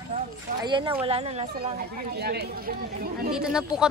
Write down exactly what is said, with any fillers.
Ayan na, wala na, nasa langit. Nandito na po kami.